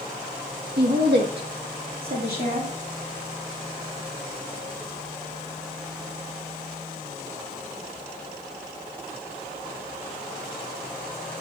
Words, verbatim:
Behold it, said the sheriff.